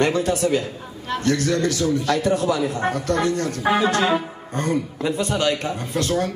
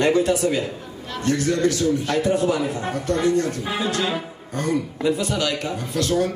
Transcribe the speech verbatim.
أنا كنت أسبيع. يجزا برسولي. أي ترى خباني خا. أتاقيني أتي. أهون. من فساد أيكا. من فسوان.